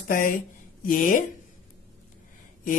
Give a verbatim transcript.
A